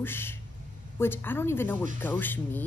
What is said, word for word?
which I don't even know what gauche means.